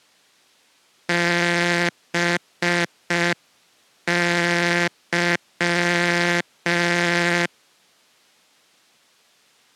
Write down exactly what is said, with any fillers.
(no speech)